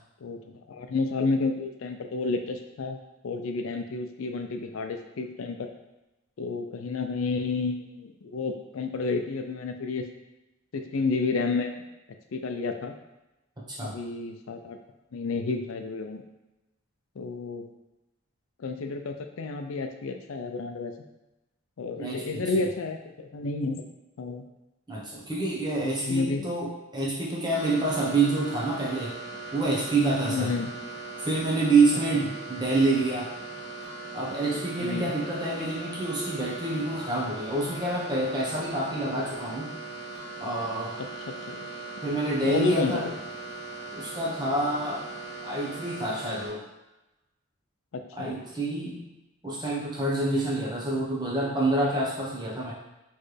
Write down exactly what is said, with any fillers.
तो आठ नौ साल में, क्योंकि उस टाइम पर तो वो लेटेस्ट था, फोर जी बी रैम थी उसकी, one T B hard disk थी उस टाइम पर। तो कहीं ना कहीं वो कम पड़ गई थी। अभी मैंने फिर ये सिक्सटीन जी बी रैम में एच पी का लिया था। अच्छा। अभी सात आठ महीने ही शायद हुए होंगे। तो कंसिडर कर सकते हैं आप भी, एच पी अच्छा है ब्रांड वैसे। और नहीं नहीं, एसर भी अच्छा। अच्छा है, कुछ ऐसा नहीं है। हाँ, अच्छा, क्योंकि ये एचपी उसमें भी। तो एचपी तो क्या है, मेरे पास अभी जो था ना पहले, वो एचपी का था हम्म सर। हम्म फिर मैंने बीच में अच्छा। डेल ले लिया। अब एचपी के में क्या हम्म दिक्कत है मेरे में कि उसकी बैटरी बिल्कुल ख़राब हो गई है। उसमें क्या, मैं पै- पैसा भी काफ़ी लगा चुका हूँ। और अच्छा अच्छा। फिर मैंने डेल मॉडल लिया कौन था। सा था? उसका था, आई थ्री था शायद वो, अच्छा। I three. उस टाइम तो थर्ड जनरेशन लिया था सर, वो तो दो हज़ार पंद्रह के आसपास लिया था मैं।